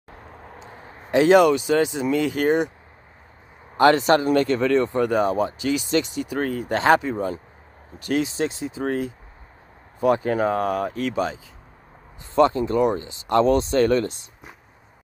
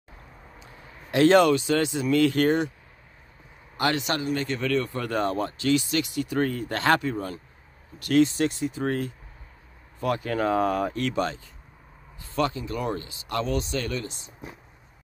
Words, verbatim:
Hey yo, so this is me here. I decided to make a video for the what G sixty-three, the Happy Run G sixty-three fucking uh, e-bike. Fucking glorious. I will say, look at this.